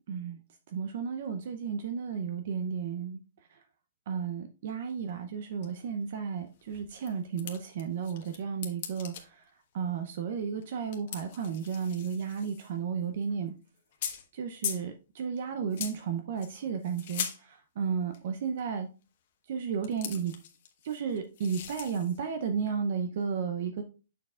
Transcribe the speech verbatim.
嗯，怎么说呢？就我最近真的有点点，嗯，压抑吧。就是我现在就是欠了挺多钱的，我的这样的一个，呃，所谓的一个债务还款的这样的一个压力，喘得我有点点，就是就是压得我有点喘不过来气的感觉。嗯，我现在就是有点以就是以贷养贷的那样的一个一个